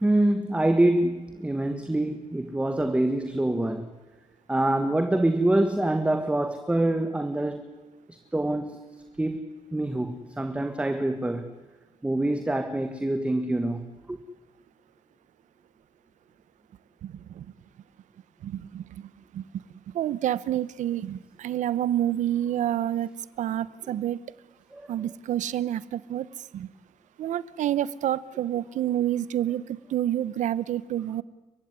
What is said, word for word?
Hmm, I did immensely. It was a very slow one. And what the visuals and the philosopher and the stones keep me hooked. Sometimes I prefer movies that makes you think, you know. Oh, definitely. I love a movie uh, that sparks a bit of discussion afterwards. What kind of thought provoking movies do you, do you gravitate toward?